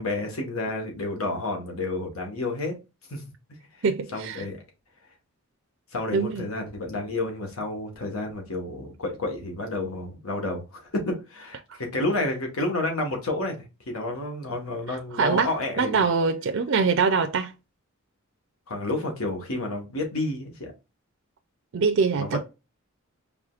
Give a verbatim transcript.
bé sinh ra thì đều đỏ hòn và đều đáng yêu hết. Xong cái sau đấy Đúng một thời rồi. gian thì vẫn đáng yêu, nhưng mà sau thời gian mà kiểu quậy quậy thì bắt đầu đau đầu. cái cái lúc này cái, cái lúc nó đang nằm một chỗ này thì nó nó nó nó, Khoảng nó bắt họ ẹ bắt thì đầu chỗ lúc nào thì đau đầu ta? khoảng lúc mà kiểu khi mà nó biết đi ấy chị ạ, Biết đi là nó tập. mất